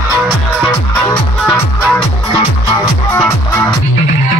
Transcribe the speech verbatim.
(no speech)